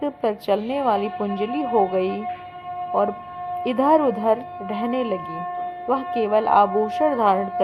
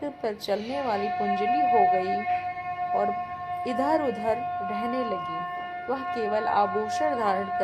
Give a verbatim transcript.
पर चलने वाली पुंजली हो गई और इधर उधर रहने लगी। वह केवल आभूषण धारण कर